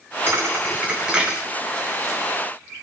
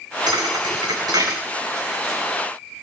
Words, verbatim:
(no speech)